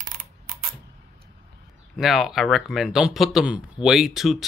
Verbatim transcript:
Now, I recommend don't put them way too